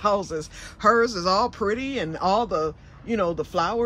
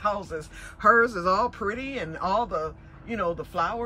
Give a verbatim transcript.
houses. Hers is all pretty and all the, you know, the flowers.